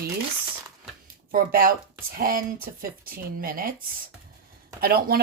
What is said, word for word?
these for about ten to fifteen minutes. I don't want